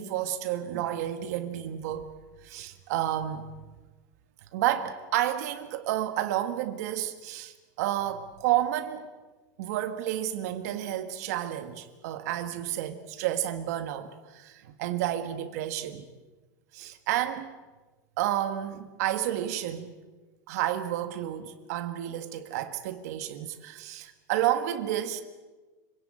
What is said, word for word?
foster loyalty and teamwork. Um, but I think uh, along with this, uh, common workplace mental health challenge, uh, as you said, stress and burnout, anxiety, depression, and um, isolation, high workloads, unrealistic expectations. Along with this,